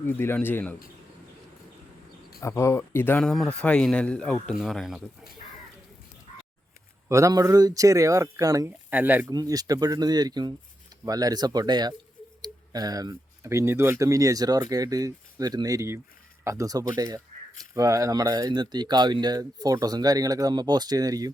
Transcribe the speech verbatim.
ഇതിലാണ് ചെയ്യുന്നത്. അപ്പോൾ ഇതാണ് നമ്മുടെ ഫൈനൽ ഔട്ട് എന്ന് പറയണത്. അപ്പോൾ നമ്മുടെ ഒരു ചെറിയ വർക്കാണ്, എല്ലാവർക്കും ഇഷ്ടപ്പെട്ടിട്ടുണ്ടെന്ന് വിചാരിക്കുന്നു. അപ്പോൾ എല്ലാവരും സപ്പോർട്ട് ചെയ്യാം. പിന്നെ ഇതുപോലത്തെ മിനിയേച്ചർ വർക്കായിട്ട് വരുന്നതായിരിക്കും, അതും സപ്പോർട്ട് ചെയ്യാം. അപ്പോൾ നമ്മുടെ ഇന്നത്തെ ഈ കാവിൻ്റെ ഫോട്ടോസും കാര്യങ്ങളൊക്കെ നമ്മൾ പോസ്റ്റ് ചെയ്യുന്നതായിരിക്കും.